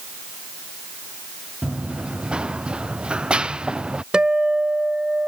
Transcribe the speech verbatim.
(no speech)